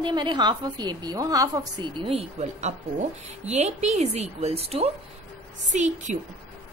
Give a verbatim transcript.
அதே மாதிரி half of A B யும் half of C D யும் equal. அப்போ A P is equals to C Q.